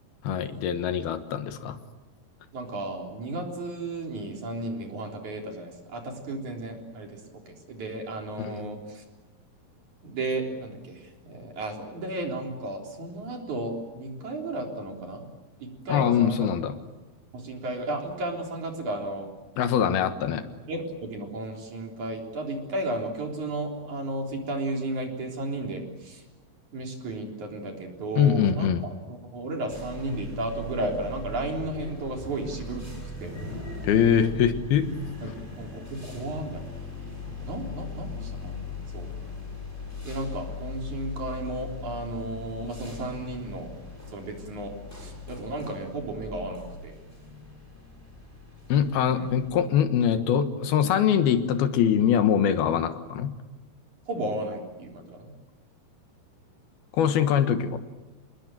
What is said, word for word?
はい。で、何があったんですか？なんか、にがつにさんにんでご飯食べたじゃないですか。あ、タスク全然、あれです。OK です。で、あうん。のーで、なんだっけ。えーあ、そうで、なんか、その後、にかいぐらいあったのかな？ いっ 回あ、うん、がその、そうなんだ。懇親会が、あ、いっかいあのさんがつが、あの、あ、そうだね、あったね。えっと時の懇親会と、あといっかいが、あの、共通の、あの、ツイッターの友人がいて、さんにんで飯食いに行ったんだけうんうんうど、なんか、ん。俺らさんにんで行った後ぐらいから、なんか ライン の返答がすごい渋くて、へえ、へへ。なんか、なんかえ、怖みたいな。な、な、なんでしたか？そう。で、なんか、懇親会も、あのーまあ、そのさんにんの、その別のやつもなんかね、ほぼ目が合わなくて。んあ、えこ、んえっと、そのさんにんで行った時にはもう目が合わなかったの？ほぼ合わないっていう感じかな。懇親会の時は？